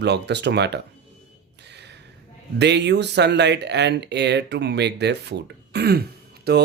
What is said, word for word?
block the stomata. They use sunlight and air to make their food.